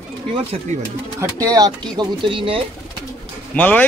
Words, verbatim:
Pure छतरी वाली। खट्टे आग की कबूतरी ने मलवाई